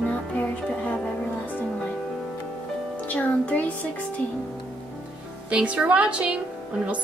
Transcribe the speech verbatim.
not perish but have everlasting life. John three sixteen. Thanks for watching, and we'll see